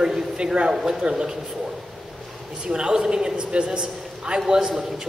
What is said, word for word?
You figure out what they're looking for. You see, when I was looking at this business, I was looking to